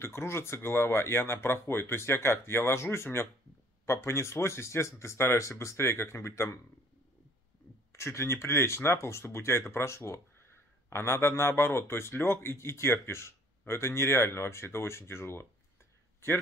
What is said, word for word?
и кружится голова, и она проходит. То есть я как, я ложусь, у меня понеслось, естественно, ты стараешься быстрее как-нибудь там чуть ли не прилечь на пол, чтобы у тебя это прошло. А надо наоборот, то есть лег и, и терпишь. Это нереально вообще, это очень тяжело.